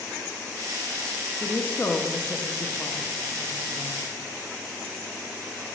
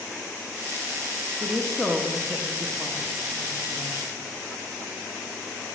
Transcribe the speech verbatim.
It is so in the sixty-five.